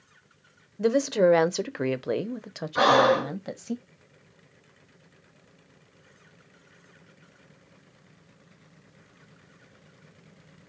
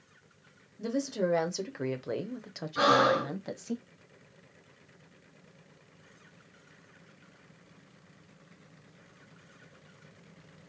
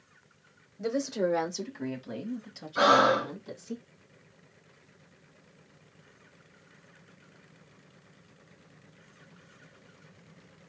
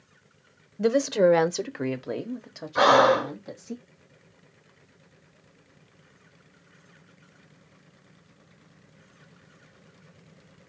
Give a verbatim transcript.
The visitor answered agreeably, with a touch of merriment that seemed